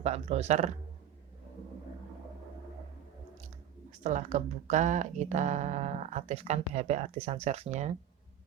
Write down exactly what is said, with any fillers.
buka browser. Setelah kebuka, kita aktifkan P H P Artisan Serve-nya.